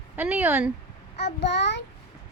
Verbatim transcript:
Ano yun? A bag.